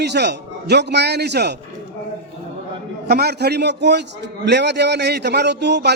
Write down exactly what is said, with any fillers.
Joke માયાની છે. તમારા થળીમાં કોઈ લેવા દેવા નહીં. તમારું તું